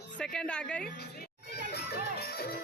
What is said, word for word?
Second आ गई।